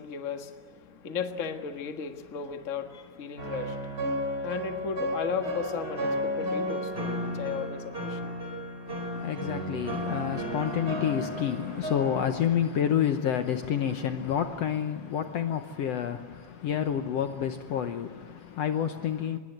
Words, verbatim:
give us enough time to really explore without feeling rushed. And it would allow for some unexpected detours too, which I always appreciate. Exactly, uh, spontaneity is key. So, assuming Peru is the destination, what kind, what time of uh, year would work best for you? I was thinking